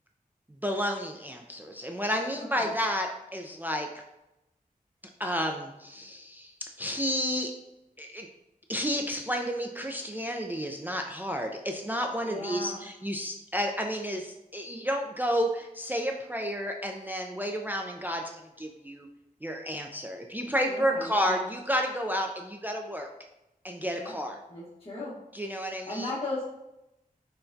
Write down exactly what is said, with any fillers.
baloney answers. And what I mean by that is like, um, he, he explained to me Christianity is not hard. It's not one of yeah. these, you, I, I mean, is you don't go say a prayer and then wait around and God's going to give you your answer. If you pray for a car, you got to go out and you got to work and get a car. It's true. Do you know what I mean? And that goes,